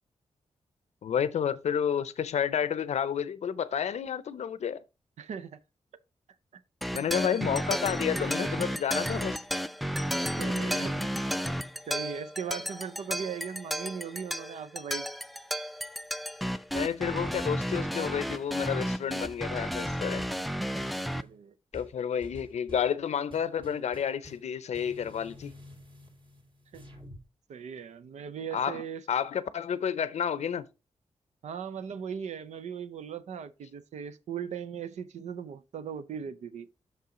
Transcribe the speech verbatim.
वही तो। और फिर उसके शर्ट आर्ट भी खराब हो गई थी, बोले बताया नहीं यार तुमने मुझे। मैंने कहा भाई मौका कहाँ दिया तुमने, तुम्हें तो जाना था बस। सही है, इसके बाद से फिर तो कभी आई गेस मांगी नहीं होगी उन्होंने आपसे भाई। नहीं, फिर वो क्या दोस्ती उसकी हो गई थी, वो मेरा बेस्ट फ्रेंड बन गया था फिर इस तरह। तो फिर वही है कि गाड़ी तो मांगता था, फिर मैंने गाड़ी आड़ी सीधी सही ही करवा ली थी। सही है यार, मैं भी आप ऐसे। आपके पास भी कोई घटना होगी ना। हाँ मतलब वही है, मैं भी वही बोल रहा था कि जैसे स्कूल टाइम में ऐसी चीजें तो बहुत ज्यादा होती रहती थी।